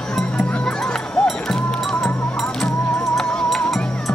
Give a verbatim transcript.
(no speech)